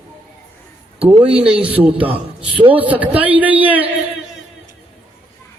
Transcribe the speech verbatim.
कोई नहीं सोता, सो सकता ही नहीं है।